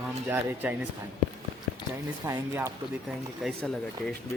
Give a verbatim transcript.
हम जा रहे हैं चाइनीज़ खाने। चाइनीज़ खाएंगे, आपको दिखाएंगे कैसा लगा टेस्ट भी।